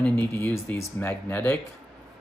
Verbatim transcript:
going to need to use these magnetic